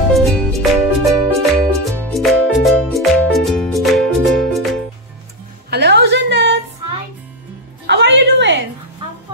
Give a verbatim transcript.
Hello, Jannat. Hi. How are you doing?